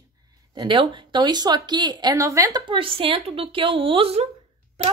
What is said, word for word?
Entendeu? Então, isso aqui é noventa por cento do que eu uso